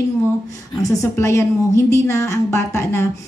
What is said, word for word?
mo, ang sasaplayan mo, hindi na ang bata na